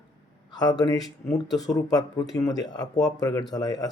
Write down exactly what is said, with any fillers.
हा गणेश मूर्त स्वरूपात पृथ्वीमध्ये आपोआप प्रगट झाला आहे